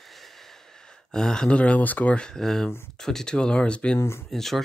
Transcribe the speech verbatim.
Uh, another Amos score. Um, twenty-two all R has been in short